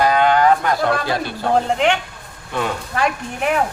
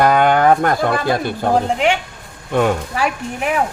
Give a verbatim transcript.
มาสองเทียร์สิบสองโดนแล้วเด้อหลายปีแล้ว